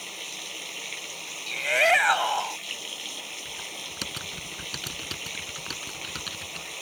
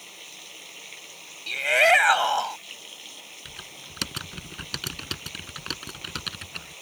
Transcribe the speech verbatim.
(no speech)